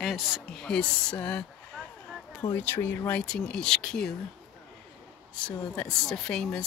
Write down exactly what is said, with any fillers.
as his uh, poetry writing H Q. So that's the famous